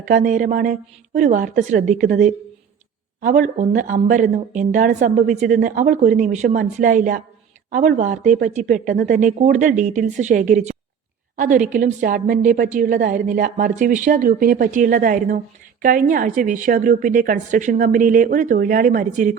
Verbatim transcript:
ക്കാൻ നേരമാണ് ഒരു വാർത്ത ശ്രദ്ധിക്കുന്നത്. അവൾ ഒന്ന് അമ്പരന്നു. എന്താണ് സംഭവിച്ചതെന്ന് അവൾക്കൊരു നിമിഷം മനസ്സിലായില്ല. അവൾ വാർത്തയെപ്പറ്റി പെട്ടെന്ന് തന്നെ കൂടുതൽ ഡീറ്റെയിൽസ് ശേഖരിച്ചു. അതൊരിക്കലും സ്റ്റാർട്ട്മെന്റിനെ പറ്റിയുള്ളതായിരുന്നില്ല, മറിച്ച് വിശ്വ ഗ്രൂപ്പിനെ പറ്റിയുള്ളതായിരുന്നു. കഴിഞ്ഞ ആഴ്ച വിശ്വ ഗ്രൂപ്പിന്റെ കൺസ്ട്രക്ഷൻ കമ്പനിയിലെ ഒരു തൊഴിലാളി മരിച്ചിരിക്കും.